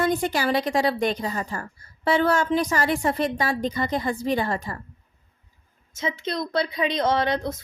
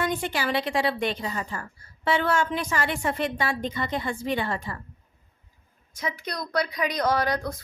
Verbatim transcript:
आसानी से कैमरा की तरफ देख रहा था, पर वह अपने सारे सफ़ेद दांत दिखा के हंस भी रहा था। छत के ऊपर खड़ी औरत उस